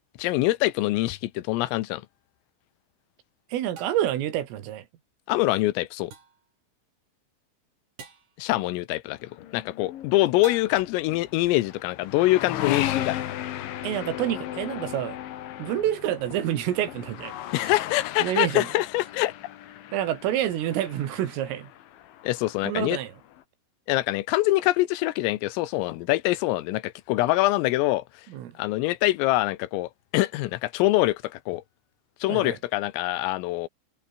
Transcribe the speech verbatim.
ちなみにニュータイプの認識ってどんな感じなの？え、なんかアムロはニュータイプなんじゃないの？アムロはニュータイプ、そう。シャアもニュータイプだけど、なんかこう、どう、どういう感じのイメ、イメージとか、なんかどういう感じの認識が。え、なんかとにかく、え、なんかさ、分類不可だったら全部ニュータイプなんじゃないの？なんかとりあえずニュータイプになるんじゃないの？え、そうそう、なんかニュー、いやなんかね、完全に確立してるわけじゃないけど、そうそうなんで、大体そうなんで、なんか結構ガバガバなんだけど、うん、あの、ニュータイプはなんかこう、なんか超能力とかこう、超能力とかなんか、はいはい、あの、